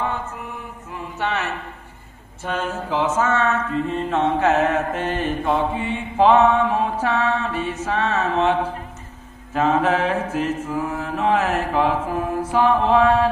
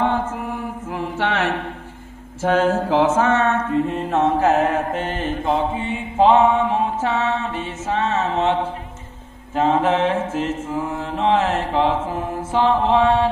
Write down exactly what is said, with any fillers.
子自在，这个沙句能盖的个句破木差的沙漠，将来最自内个自所谓。